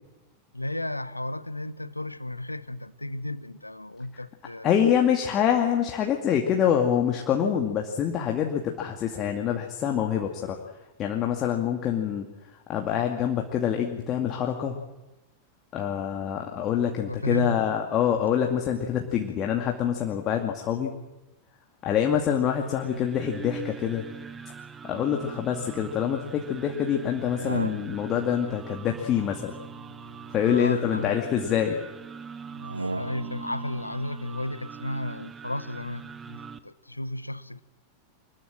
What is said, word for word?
هي مش ح هي مش حاجات زي كده هو مش قانون، بس أنت حاجات بتبقى حاسسها، يعني أنا باحسّها موهبة بصراحة، يعني أنا مثلًا ممكن أبقى قاعد جنبك كده ألاقيك بتعمل حركة آآ أقول لك أنت كده آه، أقول لك مثلًا أنت كده بتكدب، يعني أنا حتى مثلًا لمّا بابقى قاعد مع أصحابي ألاقي مثلًا واحد صاحبي كده ضحك ضحكة كده، أقول له طَب بس كده طالما أنت ضحكت الضحكة دي يبقى أنت مثلًا الموضوع ده أنت كدّاب فيه مثلًا، فيقول لي: "إيه ده طَب أنت عرفت إزاي؟"